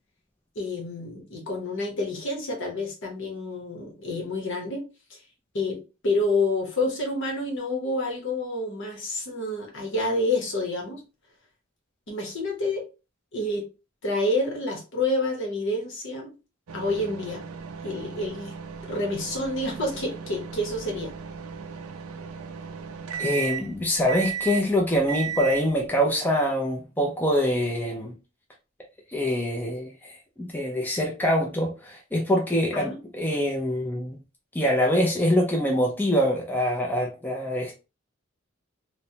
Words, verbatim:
eh, y con una inteligencia tal vez también eh, muy grande, eh, pero fue un ser humano y no hubo algo más uh, allá de eso, digamos. Imagínate eh, traer las pruebas, la evidencia a hoy en día, el, el remesón, digamos, que, que, que eso sería. Eh, ¿sabes qué es lo que a mí por ahí me causa un poco de, eh, de, de ser cauto? Es porque, ah, Ajá. em, y a la vez es lo que me motiva a, a- a